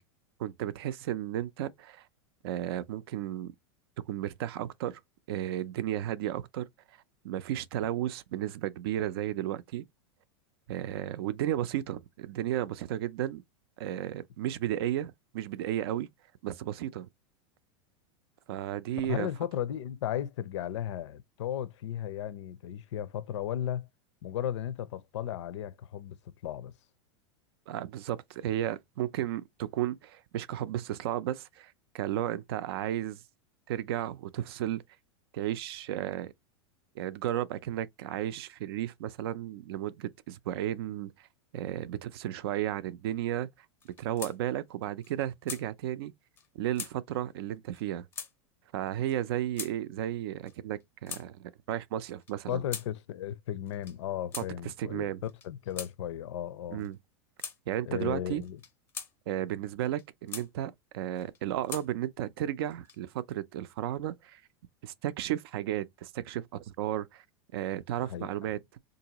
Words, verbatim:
وانت بتحس ان انت آه، ممكن تكون مرتاح اكتر، آه، الدنيا هادية اكتر، مفيش تلوث بنسبة كبيرة زي دلوقتي. آه، والدنيا بسيطة، الدنيا بسيطة جدا. آه، مش بدائية، مش بدائية قوي، بس بسيطة. طب فدي هل ف... الفترة دي انت عايز ترجع لها تقعد فيها، يعني تعيش فيها فترة، ولا مجرد ان انت تطلع عليها كحب استطلاع بس؟ آه، بالظبط، هي ممكن تكون مش كحب استصلاح بس، كان لو انت عايز ترجع وتفصل، تعيش، آه، يعني تجرب أكنك عايش في الريف مثلا لمدة أسبوعين. آه، بتفصل شوية عن الدنيا، بتروق بالك، وبعد كده ترجع تاني للفترة اللي انت فيها. فهي زي ايه، زي أكنك آه، رايح مصيف مثلا. فترة است- استجمام، اه فترة فاهم كويس، استجمام. تفصل كده شوية، اه مم. يعني انت دلوقتي اه. آه، بالنسبة لك ان انت آه، الأقرب ان انت ترجع لفترة الفراعنة، تستكشف حاجات، تستكشف أسرار، آه، ده تعرف حقيقي. معلومات.